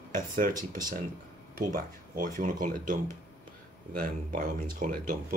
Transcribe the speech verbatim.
a thirty percent pullback, or if you want to call it a dump, then by all means call it a dump.